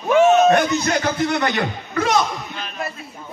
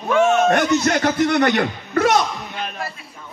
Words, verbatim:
Oh. Elle dit j'ai quand tu veux ma gueule.